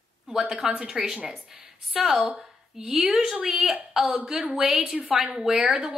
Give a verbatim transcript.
what the concentration is. So usually a good way to find where the